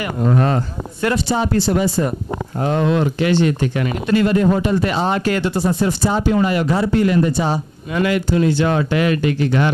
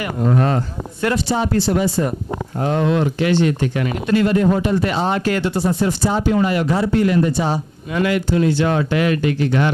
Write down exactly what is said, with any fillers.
सिर्फ चाह पीसो बस। और कैसी करनी इतनी बड़ी होटल ते आके तो तुसा सिर्फ चाह पीना आयो, घर पी लेंदे चाह। ना ना इतनी चाह टेर टिकी घर